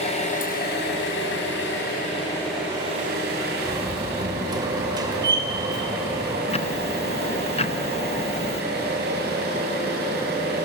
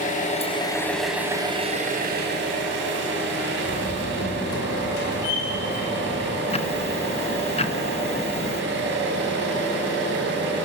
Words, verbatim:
(no speech)